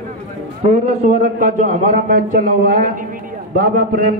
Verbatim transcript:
सूर्य स्वर्ग का जो हमारा मैच चला हुआ है, बाबा प्रेम